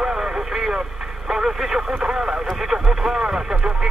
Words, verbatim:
Je suis, bon, je suis sur Coutrin, là. Je suis sur Coutrin, à la station